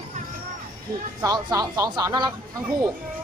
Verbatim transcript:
สองสองสองสาวน่ารักทั้งคู่